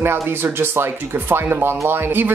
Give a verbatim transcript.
Now these are just like, you could find them online. Even